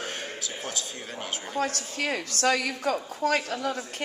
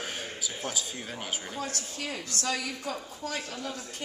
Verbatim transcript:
So quite a few venues, really. Quite a few. Mm. So you've got quite a lot of kids.